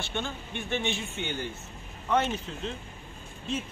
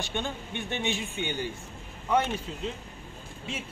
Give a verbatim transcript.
Başkanı, biz de meclis üyeleriyiz. Aynı sözü bir